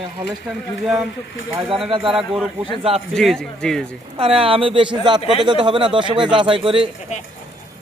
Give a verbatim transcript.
Holstein Friesian ভাইজানেরা যারা গরু পুষে যাচ্ছে জি জি জি জি মানে আমি বেশি জাত করতে গেলে হবে না, দর্শক ভাই যাচাই করি